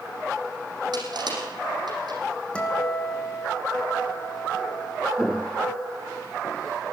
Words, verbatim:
(no speech)